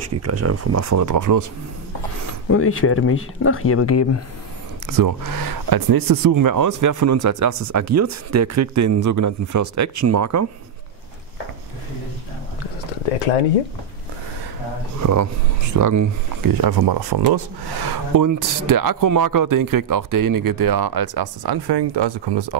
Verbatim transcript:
Ich gehe gleich einfach mal vorne drauf los. Und ich werde mich nach hier begeben. So, als nächstes suchen wir aus, wer von uns als erstes agiert. Der kriegt den sogenannten First Action Marker. Das ist dann der kleine hier. Ja, ich sagen, gehe ich einfach mal nach vorne los. Und der Agro-Marker, den kriegt auch derjenige, der als erstes anfängt. Also kommt das auch